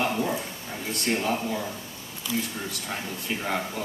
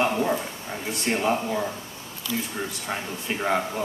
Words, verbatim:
A lot more. I just see a lot more news groups trying to figure out, well,